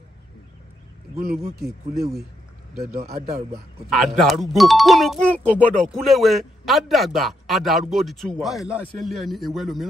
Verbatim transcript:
Gúnugún kì í kúléwe dandan adarugba. Adarugbo gúnugún kò gbọdọ̀ kúléwe adàgbà adarugbo di two one. Báyìí láì ṣe ń lé ẹni èwe lòmíràn.